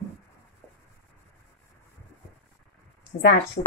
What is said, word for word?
Zacznij.